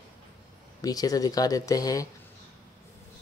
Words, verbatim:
पीछे से दिखा देते हैं।